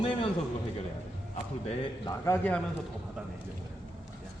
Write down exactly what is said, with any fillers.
보내면서 그걸 해결해야 돼. 앞으로 내 나가게 하면서 더 받아내려고 해야 돼.